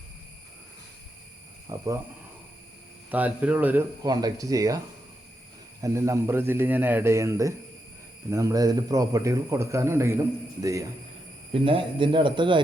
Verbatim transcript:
അപ്പോൾ താല്പര്യമുള്ളൊരു കോണ്ടാക്റ്റ് ചെയ്യുക. എൻ്റെ നമ്പർ ഇതിൽ ഞാൻ ആഡ് ചെയ്യുന്നുണ്ട്. പിന്നെ നമ്മൾ ഏതെങ്കിലും പ്രോപ്പർട്ടികൾ കൊടുക്കാനുണ്ടെങ്കിലും ഇത് ചെയ്യാം. പിന്നെ ഇതിൻ്റെ അടുത്ത കാര്യം